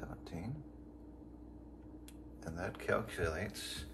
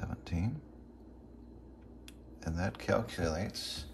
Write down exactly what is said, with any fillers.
seventeen. And that calculates